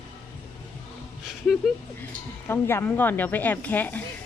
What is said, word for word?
ต้องย้ำก่อนเดี๋ยวไปแอบแคะ